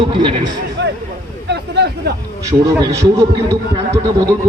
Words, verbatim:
clearance সৌরভের সৌরভ কিন্তু প্রান্তটা বদল